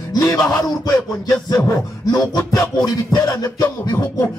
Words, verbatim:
niba hari urwego ngezeho ni ugutegura ibiterane byo mu bihugu